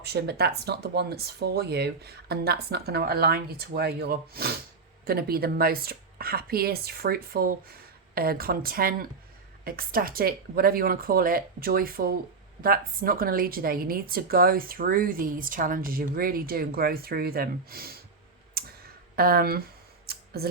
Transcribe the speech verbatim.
option, but that's not the one that's for you, and that's not going to align you to where you're going to be the most happiest, fruitful, uh, content, ecstatic, whatever you want to call it, joyful. That's not going to lead you there. You need to go through these challenges. You really do grow through them. Um,